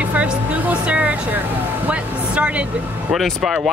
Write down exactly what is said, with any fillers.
First Google search, or what started? What inspired? Why